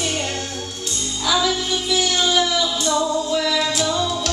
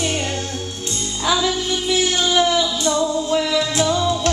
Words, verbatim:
I'm in the middle of nowhere, nowhere.